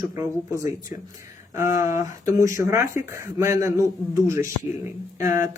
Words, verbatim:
правову позицію. Тому що графік в мене ну, дуже щільний.